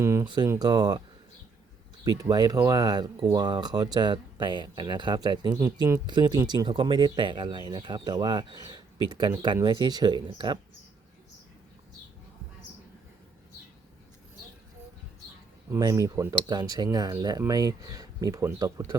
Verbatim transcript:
ซึ่งก็ปิดไว้เพราะว่ากลัวเขาจะแตกนะครับแต่จริงๆซึ่งจริงๆเขาก็ไม่ได้แตกอะไรนะครับแต่ว่าปิดกันกันไว้เฉยๆนะครับไม่มีผลต่อการใช้งานและไม่มีผลต่อพุทธ